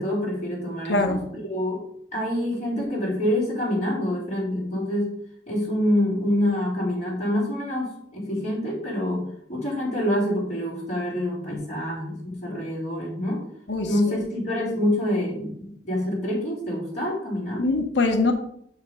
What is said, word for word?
todo prefiere tomar esos, claro. pero hay gente que prefiere irse caminando de frente, entonces es un, una caminata más o menos exigente, pero mucha gente lo hace porque le gusta ver los paisajes, los alrededores, ¿no? Uy, No sé sí. si tú eres mucho de, de hacer trekkings, ¿te gusta caminar? Mm, pues no